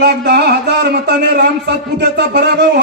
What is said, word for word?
लाख दहा हजार मताने राम सातपुतेचा पराभव